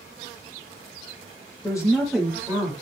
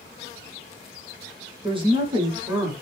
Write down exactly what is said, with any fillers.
There's nothing firm.